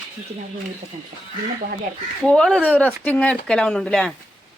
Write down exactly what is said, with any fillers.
ഓള് rest ഇങ്ങനെ എടുക്കലാവുന്നുണ്ടല്ലേ?